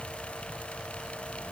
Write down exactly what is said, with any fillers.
(no speech)